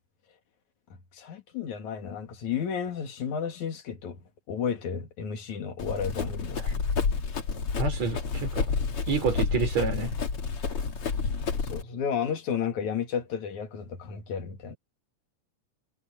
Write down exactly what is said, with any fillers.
あ、最近じゃないな。なんかそう有名なさ、島田紳介って覚えてる？ エムシー のお笑い番組の。あの人結構いいこと言ってる人だよね。そうそう。でもあの人もなんか辞めちゃったじゃん、ヤクザと関係あるみたいな。